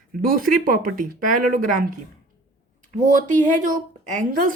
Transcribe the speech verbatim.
दूसरी property parallelogram की वो होती है जो एंगल्स